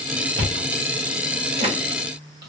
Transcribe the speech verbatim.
(no speech)